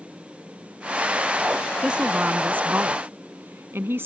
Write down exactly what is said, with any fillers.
Thistle Down does both, and he